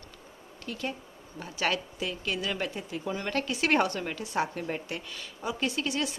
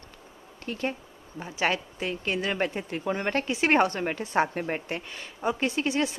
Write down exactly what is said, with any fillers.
ठीक है, चाहे केंद्र में बैठे, त्रिकोण में बैठे, किसी भी हाउस में बैठे साथ में बैठते हैं। और किसी किसी